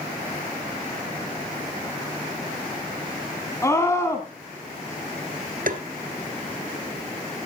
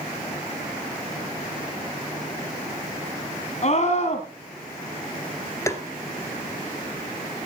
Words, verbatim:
Oh!